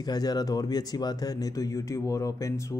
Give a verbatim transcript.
सिखाया जा रहा तो और भी अच्छी बात है, नहीं तो यूट्यूब और ओपन